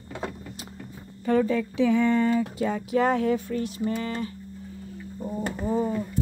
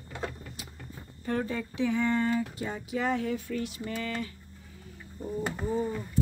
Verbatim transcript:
चलो देखते हैं क्या क्या है फ्रिज में। ओहो